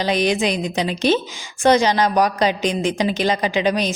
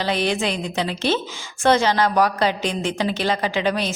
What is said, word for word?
అలా ఏజ్ అయింది తనకి. సో చాలా బాగా కట్టింది, తనకి ఇలా కట్టడమే